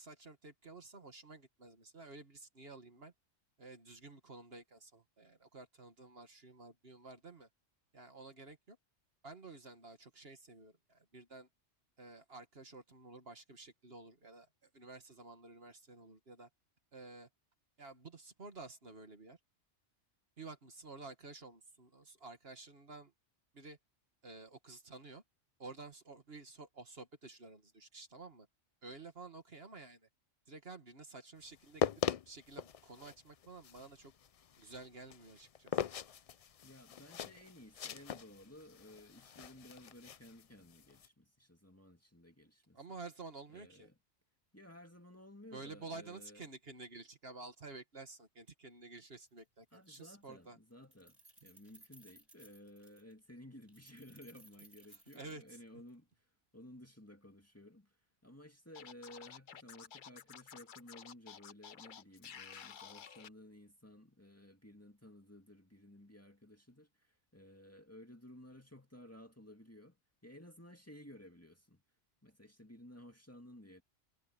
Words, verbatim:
saçma bir tepki alırsam hoşuma gitmez mesela. Öyle bir risk niye alayım ben? E, düzgün bir konumdayken sınıfta yani. O kadar tanıdığım var, şuyum var, buyum var değil mi? Yani ona gerek yok. Ben de o yüzden daha çok şey seviyorum yani. Birden e, arkadaş ortamın olur, başka bir şekilde olur. Ya da üniversite zamanları üniversiteden olur. Ya da e, ya bu da spor da aslında böyle bir yer. Bir bakmışsın orada arkadaş olmuşsun. Arkadaşlarından biri e, o kızı tanıyor. Oradan o, bir so o sohbet açıyorlar aranızda üç kişi, tamam mı? Öyle falan okey ama yani direkt abi birine saçma bir şekilde gidip bir şekilde konu açmak falan bana da çok güzel gelmiyor açıkçası. Ya bence en iyisi, en doğru e, işlerin biraz böyle kendi kendine gelişmesi, işte zaman içinde gelişmesi. Ama her zaman olmuyor ee, ki. Ya her zaman olmuyor. Böyle bir olayda nasıl kendi kendine gelişecek abi? altı ay beklersin. Kendi kendine gelişmesini beklerken. Şu zaten, sporda. Zaten. Ya mümkün değil. Ee, senin gidip bir şeyler yapman gerekiyor. Evet. Yani onun onun dışında konuşuyorum. Ama işte e, hakikaten ortak arkadaş ortamı olunca böyle ne bileyim e, mesela hoşlandığın insan e, birinin tanıdığıdır, birinin bir arkadaşıdır. E, öyle durumlara çok daha rahat olabiliyor. Ya en azından şeyi görebiliyorsun. Mesela işte birinden hoşlandın diye.